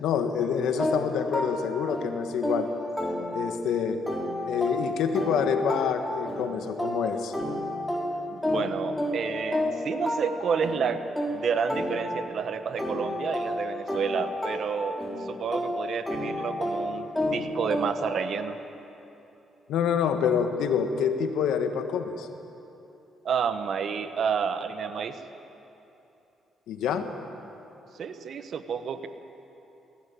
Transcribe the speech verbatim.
No, en en eso estamos de acuerdo, seguro que no es igual. Este, eh, ¿y qué tipo de arepa eh, comes o cómo es? Bueno, eh, sí no sé cuál es la gran diferencia entre las arepas de Colombia y las de Venezuela, pero supongo que podría definirlo como un disco de masa relleno. No, no, no, pero digo, ¿qué tipo de arepa comes? Ah, maíz, ah, harina de maíz. ¿Y ya? Sí, sí, supongo que